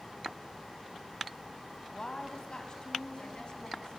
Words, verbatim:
Why the scotch tunes are just like